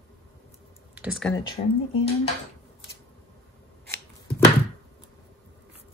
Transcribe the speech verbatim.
Just going to trim the end.